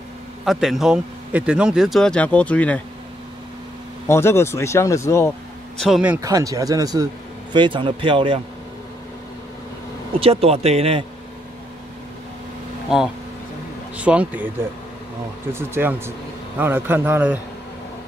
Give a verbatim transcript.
啊，电风，诶，电风其实做得真古锥呢。哦，这个水箱的时候，侧面看起来真的是非常的漂亮。有这大地呢，哦，双碟的，哦，就是这样子。然后来看它的